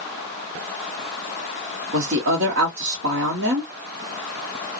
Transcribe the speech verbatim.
Was the other out to spy on them?